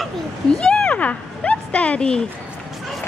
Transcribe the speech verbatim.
Yeah, that's Daddy.